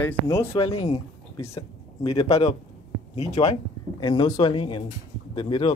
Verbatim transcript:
There is no swelling middle part of knee joint and no swelling in the middle of